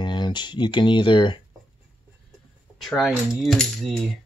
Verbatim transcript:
And you can either try and use the